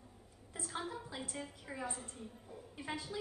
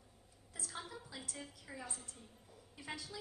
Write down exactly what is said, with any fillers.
This contemplative curiosity eventually